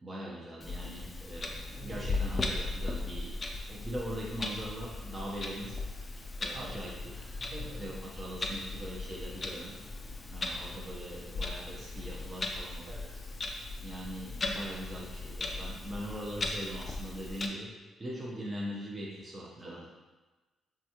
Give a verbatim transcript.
Bayağı güzeldi yani. Ee, gerçekten acayip güzel bir... Bir de oradaki manzaralar, dağ ve deniz acayipti. Evet. Ve Patra'dasındaki böyle şeyleri gördüm. Yani orada böyle bayağı eski yapılar falan. Evet. Yani bayağı güzel bir şeydi. Ben, ben oraları sevdim aslında dediğim gibi. Bir de çok dinlendirici bir etkisi var. Evet.